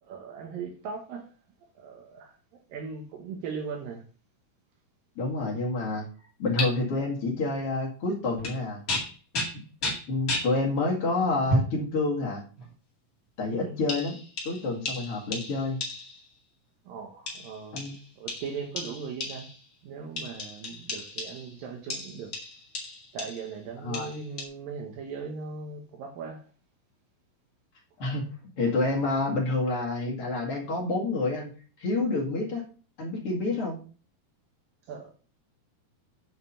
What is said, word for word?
Ờ, anh thấy top á, ờ, em cũng chơi Liên Minh nè. Đúng rồi, nhưng mà bình thường thì tụi em chỉ chơi ờ, cuối tuần thôi à. Ừ, tụi em mới có ờ, kim cương à, tại vì ít chơi lắm, cuối tuần xong rồi họp lại chơi. Ồ, ờ, Anh ở team em có đủ người chưa ta? Nếu mà được thì anh join chung cũng được. Tại giờ này đánh ờ, với mấy thằng thế giới nó cũng bắt quá. thì tụi em ờ, bình thường là hiện tại là đang có bốn người anh, thiếu đường mid á, anh biết đi mid không? Ờ,